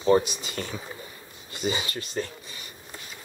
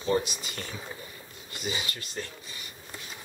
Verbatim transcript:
sports team, which is interesting.